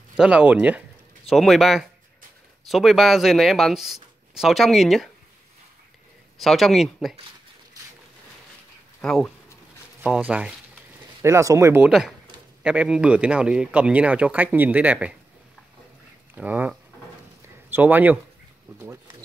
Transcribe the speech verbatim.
Rất là ổn nhé. Số mười ba. Số mười ba dền này em bán sáu trăm nghìn nhé. sáu trăm nghìn này. À ổn. To dài. Đấy là số mười bốn này. Em em bửa thế nào để cầm như nào cho khách nhìn thấy đẹp này. Đó. Số bao nhiêu?